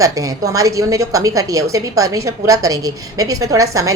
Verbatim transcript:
करते हैं तो हमारे जीवन में जो कमी घटी है उसे भी परमेश्वर पूरा करेंगे। मैं भी इसमें थोड़ा समय